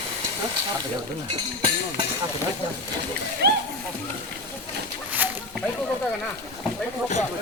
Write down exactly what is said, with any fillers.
bike ಹೋಗ್ತಾಗಣ್ಣ bike ಹೋಗ್ತಾ